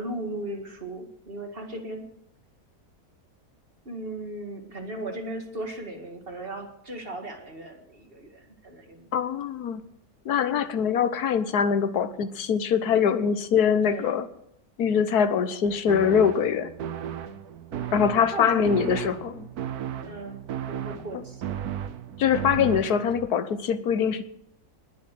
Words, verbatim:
陆路运输，因为它这边，嗯，反正我这边做试领运，反正要至少两个月一个月才能运。哦，那那可能要看一下那个保质期，是它有一些那个预制菜保质期是六个月，然后他发给你的时候，嗯，会过期。就是发给你的时候，它那个保质期不一定是